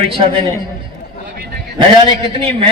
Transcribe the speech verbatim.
परीक्षा देने न जाने कितनी